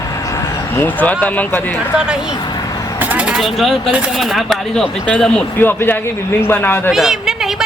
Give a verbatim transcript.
હું છો તમને કદી કરતો નહીં હું છો કદી તમે ના પાડી દો ઓફિસ તો મોટી ઓફિસ આખી બિલ્ડિંગ બનાવતા હતા એમને નહીં